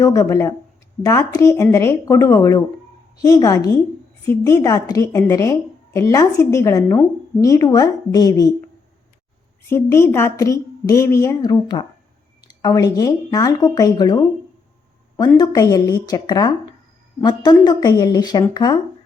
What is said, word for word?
ಯೋಗಬಲ. ದಾತ್ರಿ ಎಂದರೆ ಕೊಡುವವಳು. ಹೀಗಾಗಿ ಸಿದ್ಧಿದಾತ್ರಿ ಎಂದರೆ ಎಲ್ಲ ಸಿದ್ಧಿಗಳನ್ನು ನೀಡುವ ದೇವಿ. ಸಿದ್ಧಿದಾತ್ರಿ ದೇವಿಯ ರೂಪ. ಅವಳಿಗೆ ನಾಲ್ಕು ಕೈಗಳು, ಒಂದು ಕೈಯಲ್ಲಿ ಚಕ್ರ, ಮತ್ತೊಂದು ಕೈಯಲ್ಲಿ ಶಂಖ,